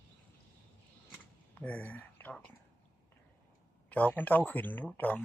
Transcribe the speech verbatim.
เออจอกจอกมันเท่าขึ้นอยู่จอก